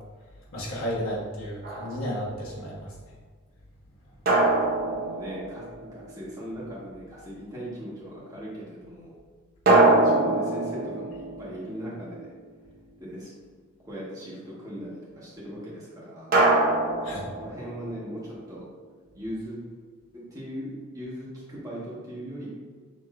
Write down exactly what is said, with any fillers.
まあ、しか入れないっていう感じにはなってしまいますね。ね、学生さんだからね、稼ぎたい気持ちはわかるけれども、自分で先生とかもいっぱいいる中で、でこうやってシフト組んだりとかしてるわけですから、その辺はね、もうちょっと融通っていう融通聞くバイトっていうより